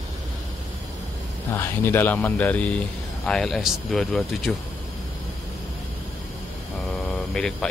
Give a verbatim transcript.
Nah, ini dalaman dari A L S dua dua tujuh uh, milik Pak